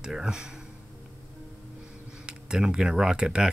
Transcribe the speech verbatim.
there. Then I'm going to rock it back